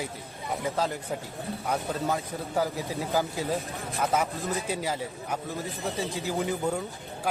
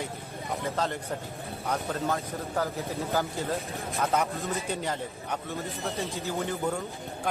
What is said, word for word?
आपल्या तालुक्यासाठी आजपर्यंत माळशिरस तालुक्यात त्यांनी काम केलं. आता अकलूजमध्ये त्यांनी आले, अकलूजमध्ये सुद्धा त्यांची ती उणीव भरून